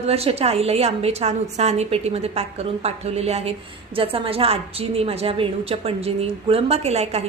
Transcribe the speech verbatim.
वर्षाच्या आईलाही आंबे छान उत्साहाने पेटीमध्ये पॅक करून पाठवलेले आहेत, ज्याचा माझ्या आजीनी, माझ्या वेणूच्या पणजीनी गुळंबा केला आहे काही